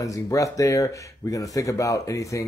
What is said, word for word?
cleansing breath there. We're going to think about anything